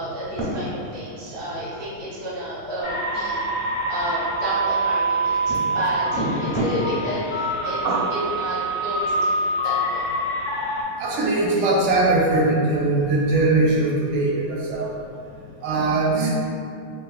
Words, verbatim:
these kind of things. I think it's gonna uh, be um, double environment, but it's a good thing that it's it's not going to that low. Actually, it's a lot sadder for the, the generation of today because uh, uh, this